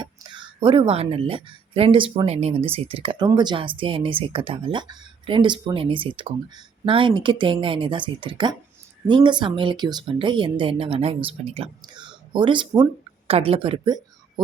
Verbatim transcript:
ஒரு வானலில் ரெண்டு ஸ்பூன் எண்ணெய் வந்து சேர்த்துருக்கேன். ரொம்ப ஜாஸ்தியாக எண்ணெய் சேர்க்க தேவையில்ல, ரெண்டு ஸ்பூன் எண்ணெய் சேர்த்துக்கோங்க. நான் இன்றைக்கி தேங்காய் எண்ணெய் தான் சேர்த்துருக்கேன். நீங்கள் சமையலுக்கு யூஸ் பண்ணுற எந்த எண்ணெய் வேணால் யூஸ் பண்ணிக்கலாம். ஒரு ஸ்பூன் கடலைப்பருப்பு,